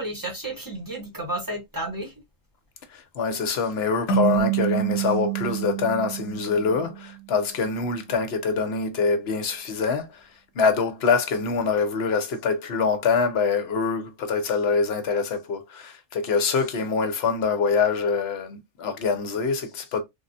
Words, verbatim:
les chercher, puis le guide, il commence à être tanné. Ouais, c'est ça, mais eux, probablement qu'ils auraient aimé savoir plus de temps dans ces musées-là, tandis que nous, le temps qui était donné était bien suffisant. Mais à d'autres places que nous, on aurait voulu rester peut-être plus longtemps, ben eux, peut-être ça ne les intéressait pas. Fait qu'il y a ça qui est moins le fun d'un voyage euh, organisé, c'est que c'est pas